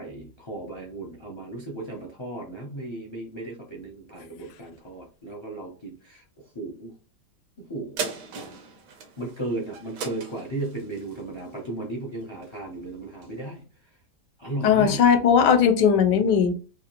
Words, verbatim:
ห่อใบองุ่นเอามารู้สึกว่าจะมาทอดนะไม่ไม่ไม่ได้เข้าไปนึ่งผ่านกระบวนการทอดแล้วก็ลองกินโอ้โหโอ้โหมันเกินอ่ะมันเกินกว่าที่จะเป็นเมนูธรรมดาปัจจุบันนี้ผมยังหาทานอยู่เลยมันหาไม่ได้อร่อยเออมากใช่เพราะว่าเอาจริงๆมันไม่มี